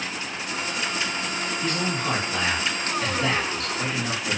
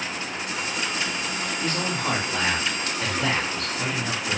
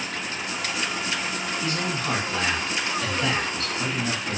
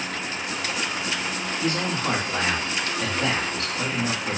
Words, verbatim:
His own heart laughed, and that was quite enough for